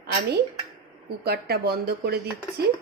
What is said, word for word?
আমি কুকারটা বন্ধ করে দিচ্ছি।